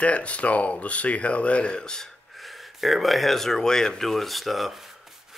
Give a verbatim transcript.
that installed to see how that is. Everybody has their way of doing stuff.